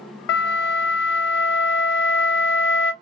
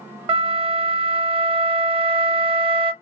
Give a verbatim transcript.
(no speech)